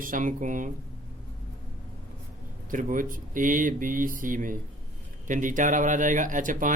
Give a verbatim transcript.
समकोण त्रिभुज A B C में टेन थीटा बराबर आ जाएगा एच पाँच